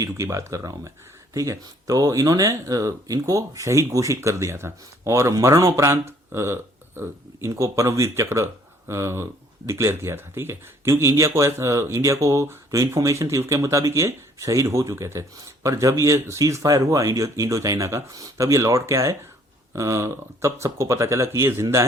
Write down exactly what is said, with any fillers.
To की बात कर रहा हूं मैं, ठीक है। तो इन्होंने इनको शहीद घोषित कर दिया था और मरणोपरांत इनको परमवीर चक्र डिक्लेयर किया था, ठीक है, क्योंकि इंडिया को इंडिया को जो इन्फॉर्मेशन थी उसके मुताबिक ये शहीद हो चुके थे। पर जब ये सीज फायर हुआ इंडिया इंडो चाइना का, तब ये लौट के आए, तब सबको पता चला कि ये जिंदा है।